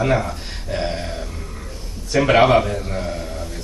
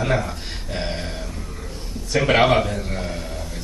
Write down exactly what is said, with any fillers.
Anna eh, sembrava aver, aver